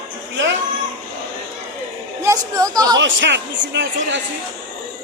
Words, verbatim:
Üfle. Yaşmıyor da. Daha şart mı şundan sonrası?